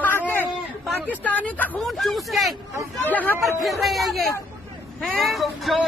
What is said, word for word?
पाकिस्तानी का खून चूस के यहाँ पर फिर रहे हैं ये हैं।